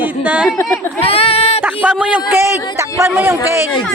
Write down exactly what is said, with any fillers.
Takpan mo yung cake! Takpan mo yung cake!